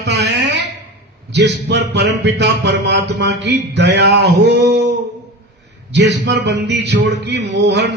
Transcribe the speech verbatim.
है जिस पर परमपिता परमात्मा की दया हो, जिस पर बंदी छोड़ की मोहर